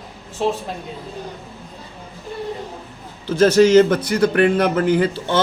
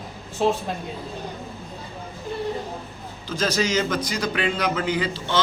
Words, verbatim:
Source बन गई है। तो जैसे ये बच्ची तो प्रेरणा बनी है, तो